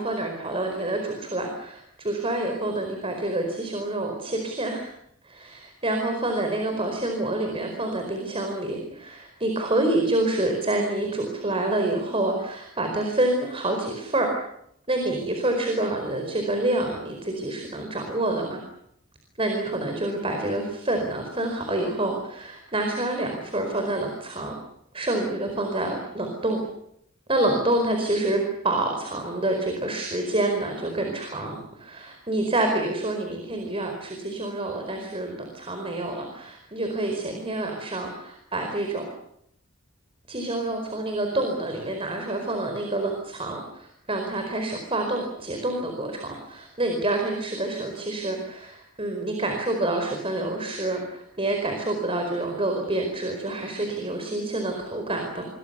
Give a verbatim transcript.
放点调料，你给它煮出来。煮出来以后呢，你把这个鸡胸肉切片，然后放在那个保鲜膜里面，放在冰箱里。你可以就是在你煮出来了以后，把它分好几份儿。那你一份吃多少的这个量，你自己是能掌握的嘛？那你可能就是把这个份呢分好以后，拿出来两份放在冷藏，剩余的放在冷冻。那冷冻它其实保藏的这个时间呢就更长。你再比如说你明天你就要吃鸡胸肉了，但是冷藏没有了，你就可以前一天晚上把这种鸡胸肉从那个冻的里面拿出来，放到那个冷藏，让它开始化冻解冻的过程。那你第二天吃的时候，其实嗯你感受不到水分流失，你也感受不到这种肉的变质，就还是挺有新鲜的口感的。